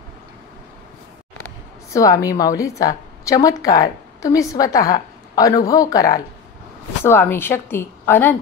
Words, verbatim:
स्वामी माऊलीचा चमत्कार तुम्ही स्वतः अनुभव कराल. स्वामी शक्ती अनंत